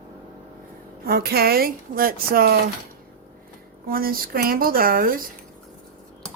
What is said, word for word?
Okay, let's uh, go on and scramble those.